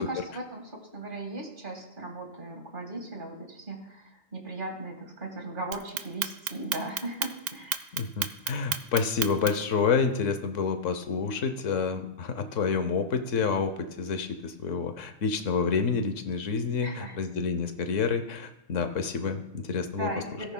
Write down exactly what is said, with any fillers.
Мне кажется, в этом, собственно говоря, и есть часть работы руководителя, вот эти все неприятные, так сказать, разговорчики вести, да. Мгм. Спасибо большое. Интересно было послушать, э, о твоем опыте, о опыте защиты своего личного времени, личной жизни, разделения с карьерой. Да, спасибо. Интересно было Да, и тебе послушать.